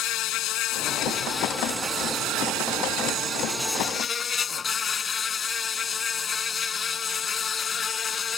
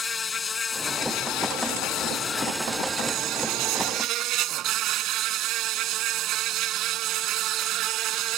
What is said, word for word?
(no speech)